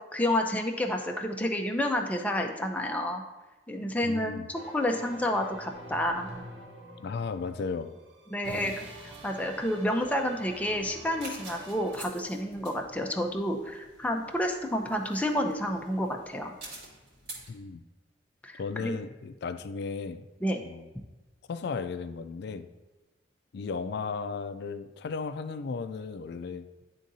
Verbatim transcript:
그 영화 재밌게 봤어요. 그리고 되게 유명한 대사가 있잖아요. "인생은 음. 초콜릿 상자와도 같다." 아 맞아요. 네. 맞아요. 그 명작은 되게 시간이 지나도 봐도 재밌는 것 같아요. 저도 한 포레스트 검프 한 두세 번 이상은 본 것 같아요. 음. 그리 저는 나중에 네. 어, 커서 알게 된 건데 이 영화를 촬영을 하는 거는 원래